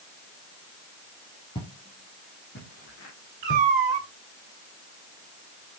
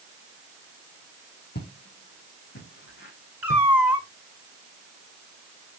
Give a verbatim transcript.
(no speech)